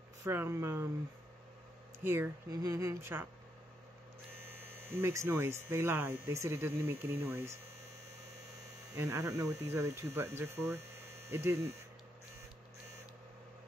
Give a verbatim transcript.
from um, here, mm-hmm, shop. It makes noise. They lied. They said it doesn't make any noise. And I don't know what these other two buttons are for. It didn't